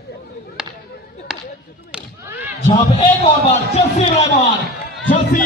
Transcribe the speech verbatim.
जहां पे एक और बार जसीम रहमान जसीम